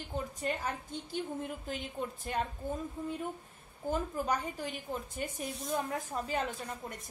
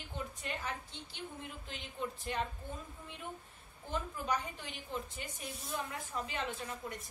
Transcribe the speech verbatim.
করছে আর কি কি ভূমিরূপ তৈরি করছে আর কোন ভূমিরূপ কোন প্রবাহে তৈরি করছে সেইগুলো আমরা সবই আলোচনা করেছি।